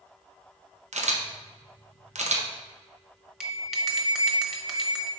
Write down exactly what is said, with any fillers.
(no speech)